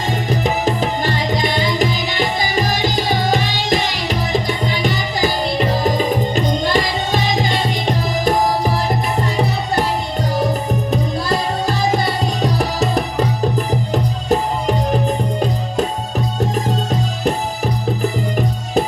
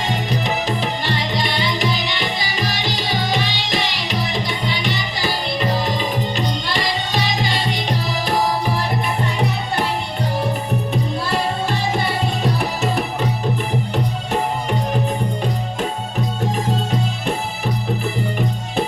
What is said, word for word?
(no speech)